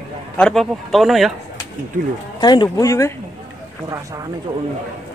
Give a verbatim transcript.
Arep apa? Tono ya? Itu lho. Saya nduk buyu be. Rasane cok.